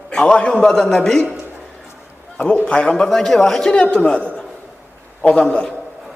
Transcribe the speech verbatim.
Avahyum ba'da nabiy. Bu payg'ambardan keyin vahiy kelyaptimi dedi odamlar.